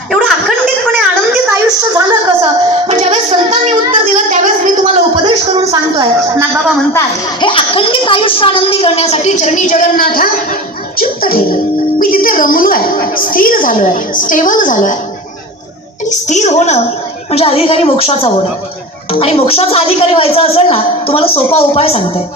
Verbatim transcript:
एवढं अखंडितपणे आनंदित आयुष्य झालं कसं? पण ज्यावेळेस संतांनी उत्तर दिलं त्यावेळेस मी तुम्हाला उपदेश करून सांगतोय. नाथबाबा म्हणतात हे अखंडित आयुष्य आनंदी करण्यासाठी चरणी जगन्नाथा चित्त ठेवलं. मी तिथे रमलोय, स्थिर झालोय, स्टेबल झालोय. आणि स्थिर होणं म्हणजे अधिकारी मोक्षाचा होणं. आणि मोक्षाचा अधिकारी व्हायचा असेल ना, तुम्हाला सोपा उपाय सांगते.